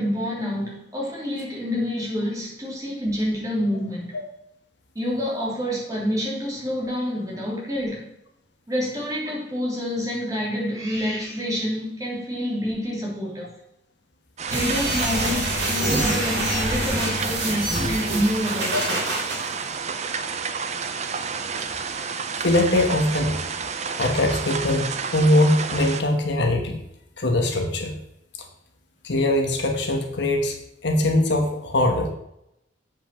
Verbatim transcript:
burnout often lead individuals to seek gentler movement. Yoga offers permission to slow down without guilt. Restorative poses and guided relaxation can feel deeply supportive. In those moments, yoga becomes less about fitness and more about care. Philately often attracts people who want mental clarity through the structure. Clear instructions creates a sense of order.